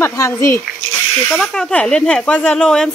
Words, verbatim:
Mặt hàng gì thì các bác có thể liên hệ qua Zalo em